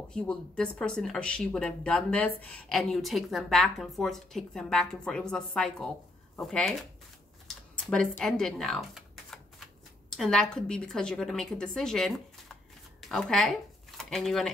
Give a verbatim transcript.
he will, this person or she would have done this, and you take them back and forth, take them back and forth. It was a cycle, okay? But it's ended now. And that could be because you're going to make a decision, okay? And you're going to